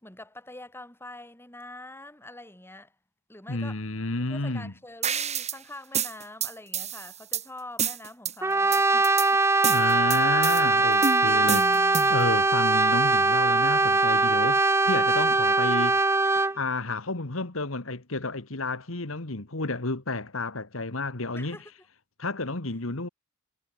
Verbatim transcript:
เหมือนกับปัตยกรรมไฟในน้ำอะไรอย่างเงี้ยหรือไม่ก็เทศกาลเชอร์รี่ข้างๆแม่น้ำอะไรอย่างเงี้ยค่ะเขาจะชอบแม่น้ำของเขาอ่าโอเคเลยเออฟังน้องหญิงเล่าแล้วน่าสนใจเดี๋ยวพี่อาจจะต้องขอไปอ่าหาข้อมูลเพิ่มเติมก่อนไอเกี่ยวกับไอกีฬาที่น้องหญิงพูดเนี่ยคือแปลกตาแปลกใจมากเดี๋ยวเอางี้ถ้าเกิดน้องหญิงอยู่นู่น